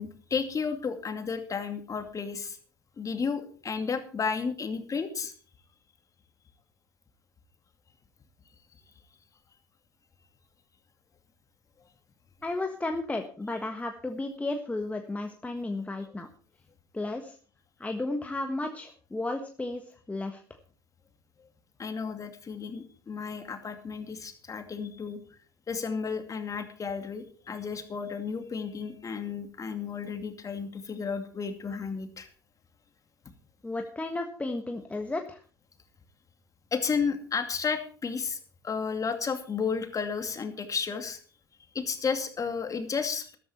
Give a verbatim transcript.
take you to another time or place. Did you end up buying any prints? I was tempted, but I have to be careful with my spending right now. Plus, I don't have much wall space left. I know that feeling. My apartment is starting to resemble an art gallery. I just bought a new painting and I'm already trying to figure out where to hang it. What kind of painting is it? It's an abstract piece, uh, lots of bold colors and textures. It's just, uh, it just